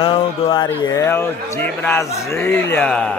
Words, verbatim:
do Ariel de Brasília.